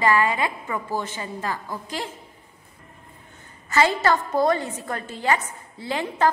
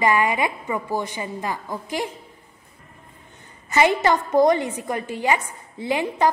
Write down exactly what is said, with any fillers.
Direct proportion தான். Okay, height of pole is equal to x, length of